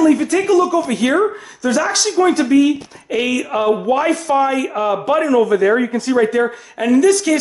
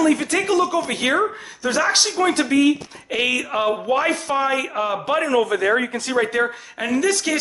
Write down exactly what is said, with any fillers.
If you take a look over here, there's actually going to be a uh, Wi-Fi uh, button over there. You can see right there. And in this case,